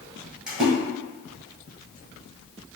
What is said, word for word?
(no speech)